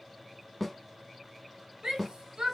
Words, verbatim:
(no speech)